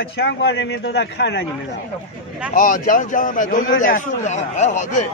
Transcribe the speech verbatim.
全国人民都在看着你们了。啊，讲讲买都有点数量，还好对。